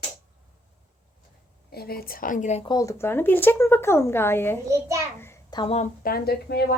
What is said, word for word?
Evet, hangi renk olduklarını bilecek mi bakalım Gaye? Bileceğim. Tamam, ben dökmeye başlayayım.